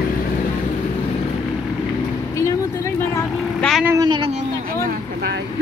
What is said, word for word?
Tingnan mo tuloy, marami. Daanan mo na lang yung ano, sa bahay.